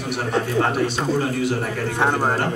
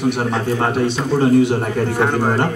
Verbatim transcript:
संसारमाध्यमबाट यी सम्पूर्ण न्युजहरूलाई क्यारी गरिदिनु होला।